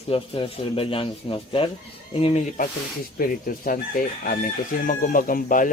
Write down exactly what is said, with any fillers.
Claustro Silvelianos Noster, inimili Patris Espiritu Sancte. Amen. Kasi naman gumagambala